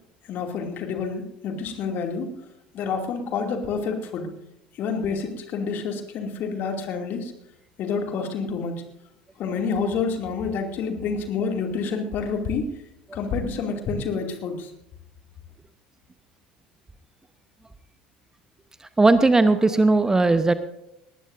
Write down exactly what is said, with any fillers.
and offer incredible nutritional value. They're often called the perfect food. Even basic chicken dishes can feed large families without costing too much. For many households, non-veg actually brings more nutrition per rupee compared to some expensive veg foods. One thing I notice, you know, uh, is that